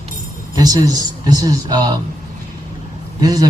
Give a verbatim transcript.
This is this is um this is a